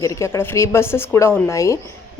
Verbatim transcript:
దగ్గరికి అక్కడ free buses కూడా ఉన్నాయి.